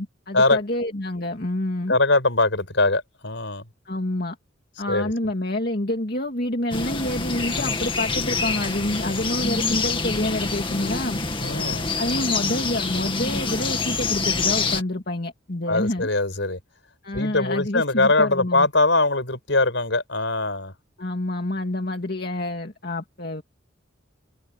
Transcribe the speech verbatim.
கர அதுக்காகவே நாங்க ம். கரகாட்டம் பார்க்கறதுக்காக. ம். ஆமா. சரி, ஆன்னு சரி. மேல எங்கெங்கேயோ வீடு மேலலாம் ஏறி நின்னுட்டு அப்படி பார்த்துட்டுருக்காங்க. அது அதுங்களும் வேற கிண்டல் கேலியா வேற பேசுங்களா? ம். அதனால மொத மொத இதுல சீட்ட குடுத்துட்டு தான் உட்காந்துருப்பாய்ங்க. இந்த அது சரி, அது சரி. ஆ சீட்ட புடிச்சு அதுவே அந்த சிரிப்பா கரகாட்டத்த இருக்கும் நமக்கு. பார்த்தா தான் அவங்களுக்கு திருப்தியா இருக்கும் அங்க. ஆ. ஆமாமா. அந்த மாதிரி அ அப்ப